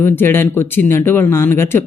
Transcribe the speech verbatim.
చేయడానికి వచ్చింది అంటూ వాళ్ళ నాన్నగారు చెప్తారు.